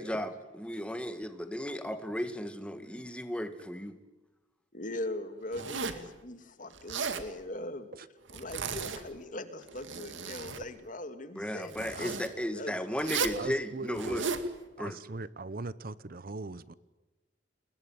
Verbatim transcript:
job. We on it. They make operations, you know, easy work for you. Yeah, bro. We fucking man up. Like, I mean, like the fuck with like, bro. Bro, but it's that, it's that one nigga Jay. You know what? I swear, I want to talk to the hoes, but